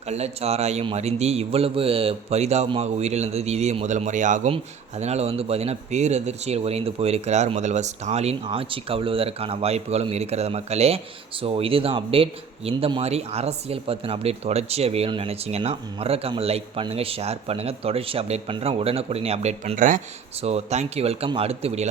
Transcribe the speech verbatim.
கள்ளச்சாராயம் அருந்தி இவ்வளவு பரிதாபமாக உயிரிழந்தது இதே முதல் முறையாகும். அதனால் வந்து பார்த்திங்கன்னா பேரதிர்ச்சியில் உறைந்து போயிருக்கிறார் முதல்வர் ஸ்டாலின். ஆட்சி கவிழ்வதற்கான வாய்ப்புகளும் இருக்கிறது மக்களே. ஸோ இதுதான் அப்டேட். இந்த மாதிரி அரசியல் பற்றின அப்டேட் தொடர்ச்சியாக வேணும்னு நினச்சிங்கன்னா மறக்காமல் லைக் பண்ணுங்கள், ஷேர் பண்ணுங்கள். தொடர்ச்சி அப்டேட் பண்ணுறேன், உடனுக்குடனே அப்டேட் பண்ணுறேன். So thank you, welcome. அடுத்த வீடியோவில்